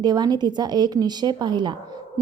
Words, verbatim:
देवाने तिचा एक निश्चय पाहिला.